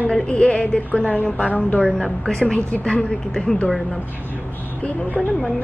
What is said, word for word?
I-edit ko na lang yung parang doorknob kasi makikita nakikita yung doorknob. Feeling ko naman